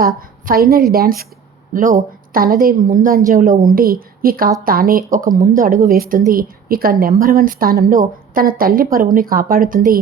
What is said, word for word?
Final డ్యాన్స్లో తనదే ముందంజలో ఉండి ఇక తానే ఒక ముందు అడుగు వేస్తుంది. ఇక నెంబర్ వన్ స్థానంలో తన తల్లి పరువుని కాపాడుతుంది.